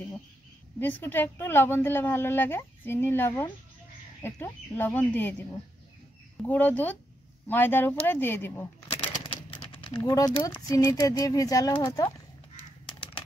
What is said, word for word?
বিস্কুটে একটু লবণ দিলে ভালো লাগে, চিনি লবণ একটু লবণ দিয়ে দিব। গুঁড়ো দুধ ময়দার উপরে দিয়ে দিব। গুঁড়ো দুধ চিনিতে দিয়ে ভিজালো হতো,